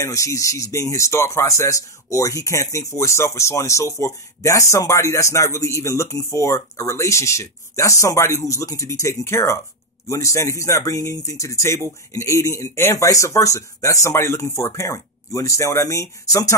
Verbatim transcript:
or she's she's being his thought process, or he can't think for himself, or so on and so forth. That's somebody that's not really even looking for a relationship. That's somebody who's looking to be taken care of. You understand? If he's not bringing anything to the table and aiding, and, and vice versa, that's somebody looking for a parent. You understand what I mean? Sometimes